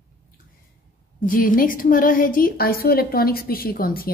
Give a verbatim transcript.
जी next हमारा है जी iso electronic species कौन सी है।